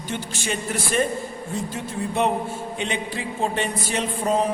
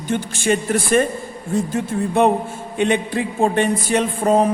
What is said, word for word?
विद्युत क्षेत्र से विद्युत विभव इलेक्ट्रिक पोटेंशियल फ्रॉम